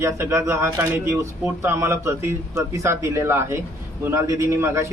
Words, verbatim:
या सगळ्या ग्राहकांनी जी उत्स्फूर्त आम्हाला प्रति प्रतिसाद दिलेला आहे. मृणाल दीदींनी मगाशी